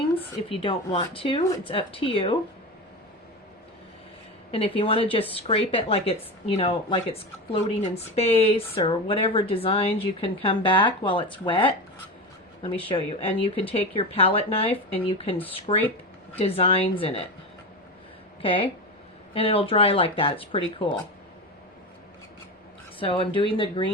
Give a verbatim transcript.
if you don't want to. It's up to you. And if you want to just scrape it like it's, you know, like it's floating in space or whatever designs, you can come back while it's wet. Let me show you. And you can take your palette knife and you can scrape designs in it. Okay? And it'll dry like that. It's pretty cool. So I'm doing the green